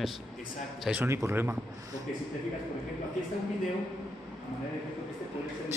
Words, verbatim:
Exacto. O sea, eso no hay problema. Lo que si te fijas, por ejemplo, aquí está un video, a manera de ejemplo, que este puede ser